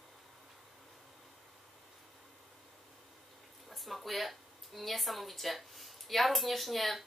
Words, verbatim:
Smakuje niesamowicie. Ja również nie